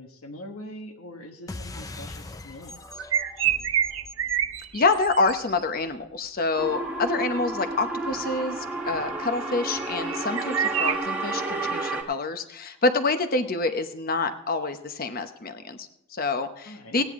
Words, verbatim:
a similar way, or is this something special to chameleons? Yeah, there are some other animals. So, other animals like octopuses, uh, cuttlefish, and some types of frogs and fish can change their colors, but the way that they do it is not always the same as chameleons. So, All right. these